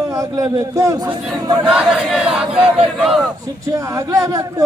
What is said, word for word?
ಆಗ್ಲೇಬೇಕು, ಶಿಕ್ಷೆ ಆಗ್ಲೇಬೇಕು.